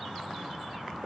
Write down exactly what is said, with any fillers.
(no speech)